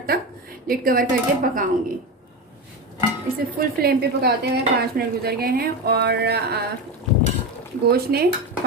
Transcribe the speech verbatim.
तक lid cover करके पकाऊंगी। इसे फुल फ्लेम पे पकाते हुए पाँच मिनट गुजर गए हैं और गोश्त ने